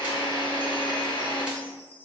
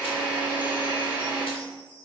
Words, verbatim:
(no speech)